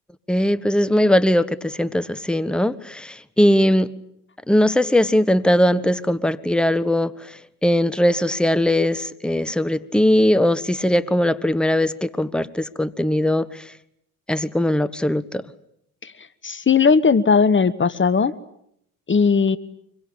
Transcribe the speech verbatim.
Okey, pues es muy válido que te sientas así, ¿no? Y, mm, no sé si has intentado antes compartir algo en redes sociales, eh, sobre ti, o sí sería como la primera vez que compartes contenido así como en lo absoluto. Sí lo he intentado en el pasado y